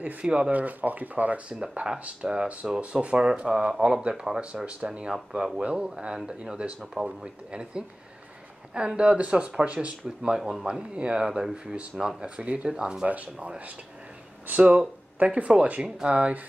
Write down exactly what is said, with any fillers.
a few other Oki products in the past. Uh, so so far uh, all of their products are standing up uh, well, and you know there's no problem with anything. And uh, this was purchased with my own money. Uh, the review is non-affiliated, unbiased and honest. So thank you for watching. Uh, if